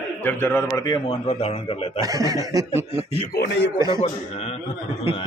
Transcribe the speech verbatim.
जब जरूरत पड़ती है मोहन को धारण कर लेता है। ये कौन है, ये कौन है, कौन